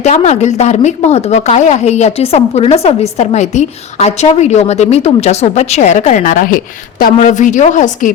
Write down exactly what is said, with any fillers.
त्यामागील धार्मिक महत्त्व काय आहे याची संपूर्ण सविस्तर माहिती आजच्या व्हिडिओमध्ये मी तुमच्या सोबत शेअर करणार आहे। त्यामुळे व्हिडिओ हा स्किप